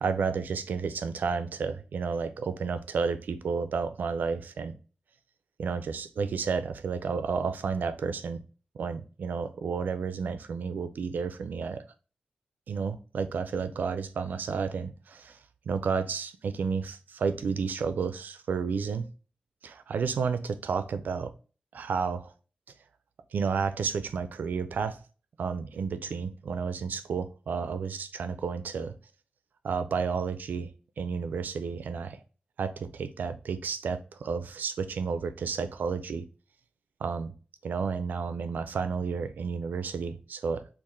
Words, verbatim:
I'd rather just give it some time to, you know, like open up to other people about my life and, you know, just like you said, I feel like I'll, I'll I'll find that person when, you know, whatever is meant for me will be there for me. I, you know, like I feel like God is by my side and, you know, God's making me f- fight through these struggles for a reason. I just wanted to talk about how, you know, I had to switch my career path um, in between when I was in school. Uh, I was trying to go into uh, biology in university, and I had to take that big step of switching over to psychology. Um, you know, and now I'm in my final year in university. So